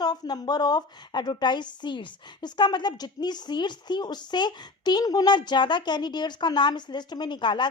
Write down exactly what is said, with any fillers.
Of number of advertise seats. इसका मतलब जितनी सीट्स थी उससे तीन गुना ज़्यादा कैंडिडेट्स का नाम इस लिस्ट में निकाला